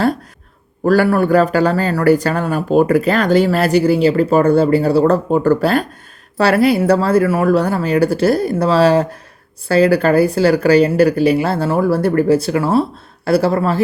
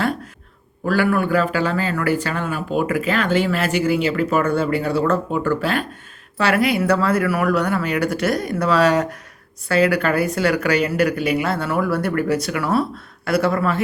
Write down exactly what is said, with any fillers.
உள்ளன் நூல் கிராஃப்ட் எல்லாமே என்னுடைய சேனலில் நான் போட்டிருக்கேன். அதுலேயும் மேஜிக் ரிங் எப்படி போடுறது அப்படிங்கிறத கூட போட்டிருப்பேன். பாருங்கள், இந்த மாதிரி நூல் வந்து நம்ம எடுத்துகிட்டு இந்த சைடு கடைசியில் இருக்கிற எண்டு இருக்குது இல்லைங்களா, அந்த நூல் வந்து இப்படி வச்சுக்கணும். அதுக்கப்புறமாக